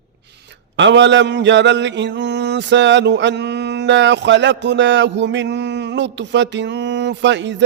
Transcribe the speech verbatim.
أولم ير الإنسان أنا خلقناه من نطفة فإذا